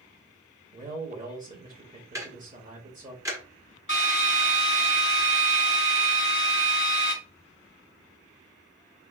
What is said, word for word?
Well, well, said Mister Pinkford with a sigh, but saw...